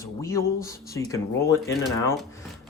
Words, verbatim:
wheels so you can roll it in and out.